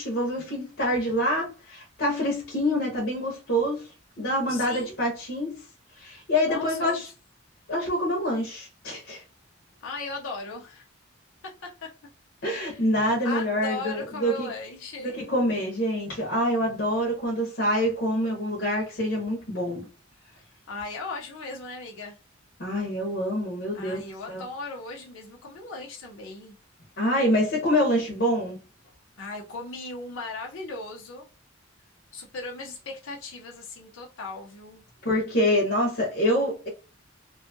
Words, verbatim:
vão ver o fim de tarde lá, tá fresquinho, né? Tá bem gostoso. Dá uma andada Sim. de patins. E aí depois Nossa. eu acho, eu acho que vou comer um lanche. Ai, eu adoro. Nada melhor adoro do, do, que, lanche. do que comer, gente. Ai, eu adoro quando eu saio e como em algum lugar que seja muito bom. Ai, é ótimo mesmo, né, amiga? Ai, eu amo, meu Deus Ai, do eu céu. adoro. Hoje mesmo eu comi um lanche também. Ai, mas você comeu um lanche bom? Ai, eu comi um maravilhoso. Superou minhas expectativas, assim, total, viu? Porque, nossa, eu...